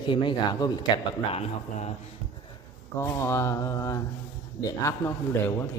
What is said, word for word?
Khi mấy gà có bị kẹt bạc đạn hoặc là có điện áp nó không đều thì